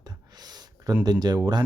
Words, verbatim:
그런데 이제 올 한